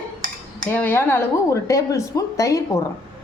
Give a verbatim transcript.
தேவையான அளவு ஒரு டேபிள் ஸ்பூன் தயிர் போடுறோம்.